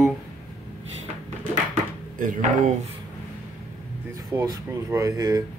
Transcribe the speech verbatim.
is remove these four screws right here.